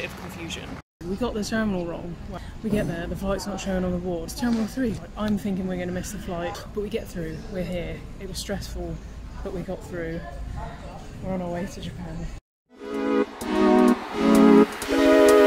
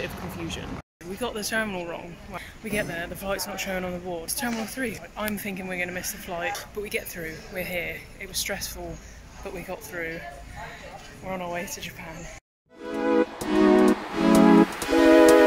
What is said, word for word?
of confusion. We got the terminal wrong. We get there, the flight's not showing on the board. It's Terminal three. I'm thinking we're going to miss the flight, but we get through. We're here. It was stressful, but we got through. We're on our way to Japan.